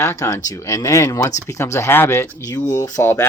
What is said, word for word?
back onto. And then once it becomes a habit, you will fall back